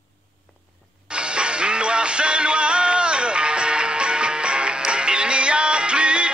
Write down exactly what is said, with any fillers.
Noir, c'est noir.